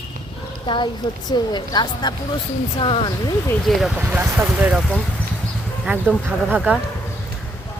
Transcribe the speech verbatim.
তাই হচ্ছে রাস্তা পুরো শুনশান, এই যে এরকম রাস্তাগুলো এরকম একদম ফাঁকা ফাঁকা।